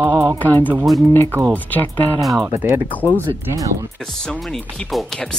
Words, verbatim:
all kinds of wooden nickels. Check that out. But they had to close it down because so many people kept